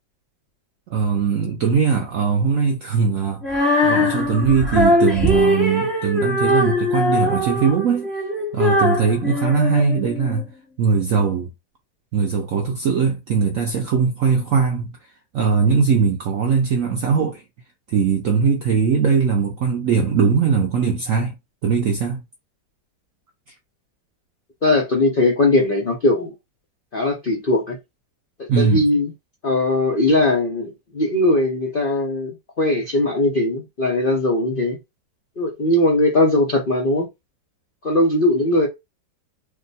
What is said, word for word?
Ờ, Tuấn Huy à, ờ, hôm nay Tường ờ, gọi cho Tuấn Huy Now thì I'm Tường ờ, Tường here đang thấy là một cái quan điểm ở trên Facebook ấy. alone in the Ờ, Tường thấy cũng khá là hay, đấy dark. là người giàu người giàu có thực sự ấy, thì người ta sẽ không khoe khoang ờ, những gì mình có lên trên mạng xã hội. Thì Tuấn Huy thấy đây là một quan điểm đúng hay là một quan điểm sai? Tuấn Huy thấy sao? Tức là tôi đi thấy cái quan điểm đấy nó kiểu khá là tùy thuộc ấy. Tại, tại Ừ, vì ờ, ý là những người người ta khoe ở trên mạng như thế là người ta giàu như thế, nhưng mà, nhưng mà người ta giàu thật mà, đúng không? Còn đâu ví dụ những người